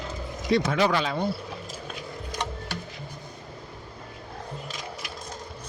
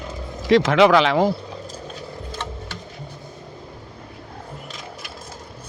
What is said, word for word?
Cái phải đâu ra làm không?